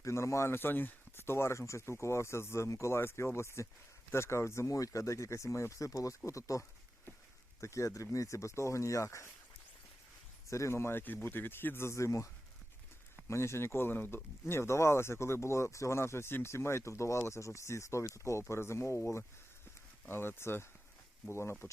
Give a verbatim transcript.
нормально. Сьогодні з товаришем що спілкувався з Миколаївської області. Теж кажуть, зимують, коли декілька сімей обсипалось, то то таке дрібниці, без того ніяк. Все рівно має якийсь бути відхід за зиму. Мені ще ніколи не вдавалося. Ні, вдавалося, коли було всього-навсього сім сімей, то вдавалося, що всі сто відсотків перезимовували. Але це було на початку.